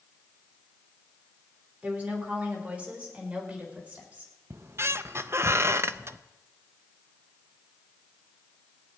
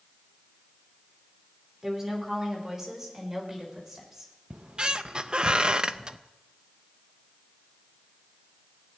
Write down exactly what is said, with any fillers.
There was no calling of voices and no beat of footsteps.